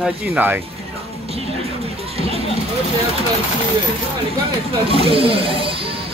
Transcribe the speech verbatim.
才进来。你刚才是来吃的，你刚才是来吃的。